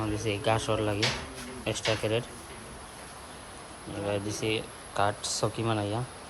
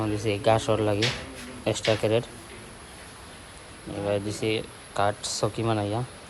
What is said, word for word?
দিছি গাছর লাগে extra carat এবার দিছি কাঠ চকি বানাইয়া